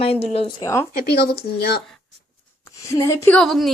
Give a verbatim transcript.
많이 눌러주세요. 해피거북님요. 네, 해피거북님.